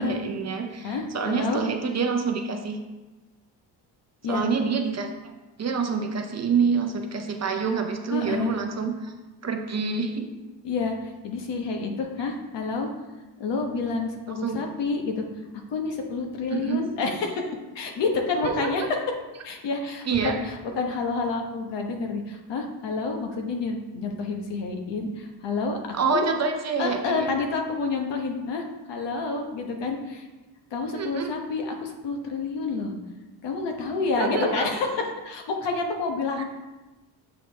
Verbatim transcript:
Kayaknya. Hah? Soalnya setelah Tahu? itu dia langsung dikasih soalnya Iya. dia dika dia langsung dikasih ini, langsung dikasih payung, habis itu Hyunwoo Heeh. langsung pergi. Iya, jadi si Hae itu, "Hah? Halo? Lo bilang sepuluh Langsung sapi gitu. Aku nih sepuluh triliun." mhm. Gitu kan makanya. Ya, bukan Iya. bukan halo-halo aku nggak denger nih. "Hah? Halo?" Maksudnya ny- nyontohin si Haein. "Halo, aku." Oh, contohin si Eh, eh, tadi tuh aku mau nyontohin. "Hah? Halo?" Gitu kan. "Kamu sepuluh Mhm. sapi, aku sepuluh triliun loh. Kamu nggak tahu ya?" Gitu kan. Mukanya tuh mau bilang